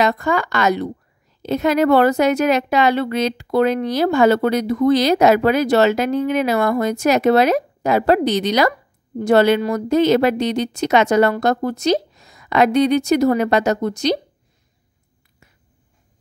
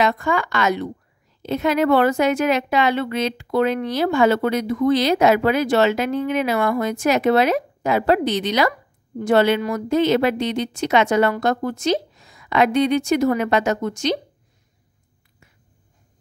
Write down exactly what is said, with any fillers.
রাখা আলু, এখানে বড় সাইজের একটা আলু গ্রেট করে নিয়ে ভালো করে ধুয়ে তারপরে জলটা নিংড়ে নেওয়া হয়েছে একেবারে। তারপর দিয়ে দিলাম জলের মধ্যেই। এবার দিয়ে দিচ্ছি কাঁচা লঙ্কা কুচি আর দিয়ে দিচ্ছি ধনেপাতা কুচি।